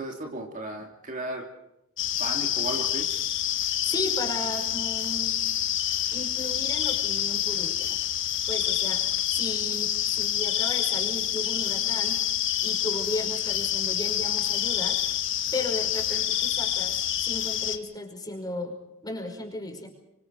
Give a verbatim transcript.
¿Esto como para crear pánico o algo así? Sí, para um, influir en la opinión pública. Pues, o sea, si, si acaba de salir que hubo un huracán y tu gobierno está diciendo ya enviamos ayuda, pero de repente tú sacas cinco entrevistas diciendo, bueno, de gente diciendo